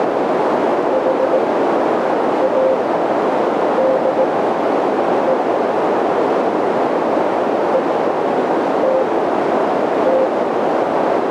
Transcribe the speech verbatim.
(no speech)